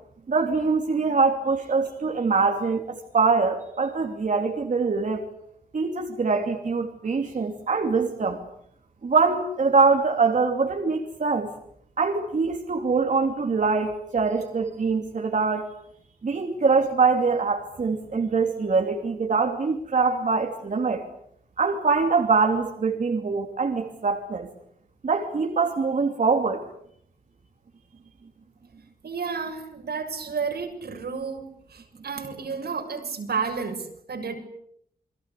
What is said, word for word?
The dreams we had push us to imagine, aspire, but the reality will live teach us gratitude, patience, and wisdom. One without the other wouldn't make sense. And the key is to hold on to life, cherish the dreams without being crushed by their absence, embrace reality without being trapped by its limit, and find a balance between hope and acceptance that keep us moving forward. Yeah, that's very true. And you know, it's balance, but it